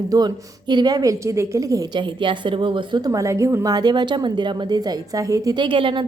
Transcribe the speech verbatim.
दोन हिरव्या वेलची देखील घ्यायच्या आहेत. या सर्व वस्तू तुम्हाला घेऊन महादेवाच्या मंदिरामध्ये जायचं आहे. तिथे गेल्यानंतर